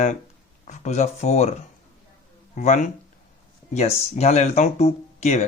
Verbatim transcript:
to ज़ा four one, yes यहाँ ले लेता हूँ टू के